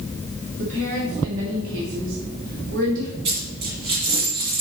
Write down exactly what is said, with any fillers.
The parents, in many cases, were indifferent.